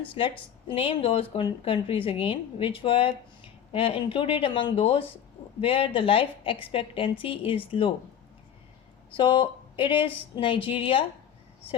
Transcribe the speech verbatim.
Let's name those countries again, which were uh, included among those where the life expectancy is low. So it is Nigeria,